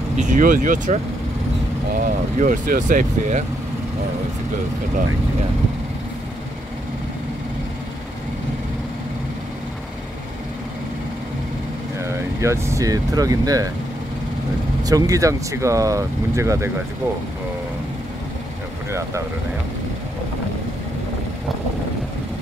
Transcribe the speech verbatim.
Is your your truck? Oh, you're still safe there. Oh, it's good. Good luck. Yeah. 이 아저씨 트럭인데 전기 장치가 문제가 돼가지고 어, 불이 났다 그러네요.